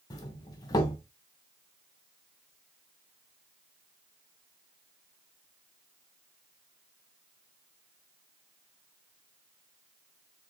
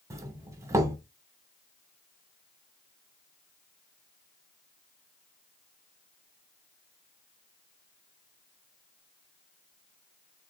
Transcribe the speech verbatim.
(no speech)